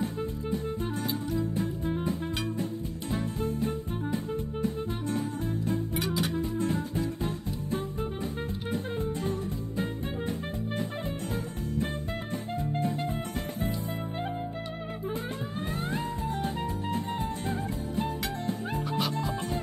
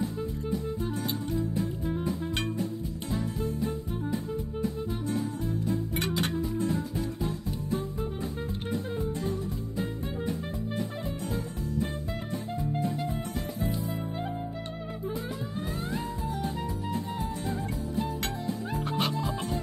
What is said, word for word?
(no speech)